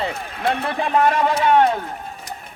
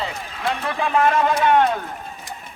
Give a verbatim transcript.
नंदूचा मारा बघा.